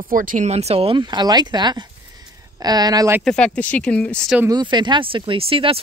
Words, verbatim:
fourteen months old. I like that. Uh, and I like the fact that she can still move fantastically. See, that's